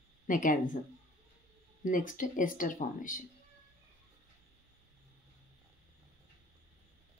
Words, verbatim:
mechanism. Next, ester formation.